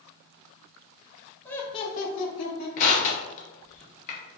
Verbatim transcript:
(no speech)